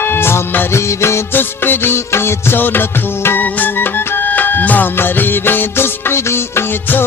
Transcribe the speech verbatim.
मां मरी वेंदुसि पिरी ईअं चओ न तूं, मां मरी वेंदुसि पिरी ईअं चओ